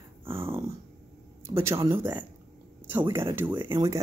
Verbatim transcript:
Um, but y'all know that. So we got to do it. And we got